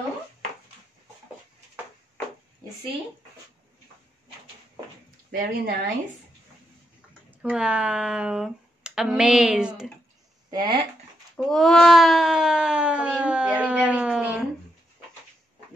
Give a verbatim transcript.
You see? Very nice. Wow. Amazed. Mm. Then. Wow. Clean. Very, very clean.